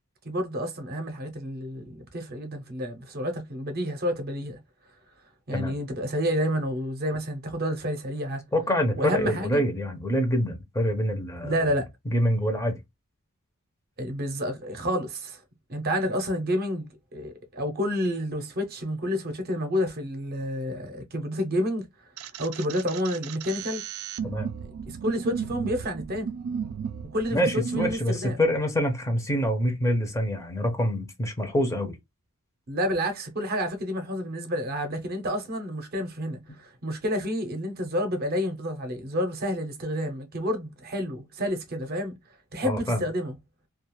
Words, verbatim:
الكيبورد اصلا اهم الحاجات اللي اللي بتفرق جدا في اللعب، في سرعتك البديهه، سرعه البديهه. تمام. يعني تبقى سريع دايما، وزي مثلا تاخد ردة فعل سريعه. اتوقع ان واهم الفرق حاجه، قليل، يعني قليل جدا الفرق بين لا لا لا، الجيمنج والعادي. بالظبط خالص. انت عندك اصلا الجيمنج، اه، او كل سويتش من كل السويتشات اللي موجوده في ال- كيبوردات الجيمنج، او الكيبوردات عموما الميكانيكال، تمام. كل سويتش فيهم بيفرق عن التاني، وكل ماشي سويتش فيه ليه سويتش، بس استخدام. الفرق مثلا خمسين او مية مللي ثانيه، يعني رقم مش ملحوظ قوي. لا بالعكس، كل حاجه على فكره دي ملحوظه بالنسبه للالعاب، لكن انت اصلا المشكله مش في هنا. المشكله في ان انت الزرار بيبقى لين تضغط عليه، الزرار سهل الاستخدام، الكيبورد حلو سلس كده، فاهم، اه تحب فاهم. تستخدمه.